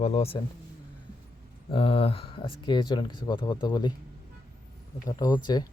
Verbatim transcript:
ভালো আছেন? আজকে চলেন কিছু কথাবার্তা বলি। কথাটা হচ্ছে